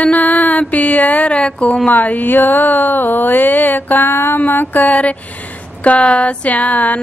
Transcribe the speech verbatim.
पियर कुमाइयो ए काम करे का स्यान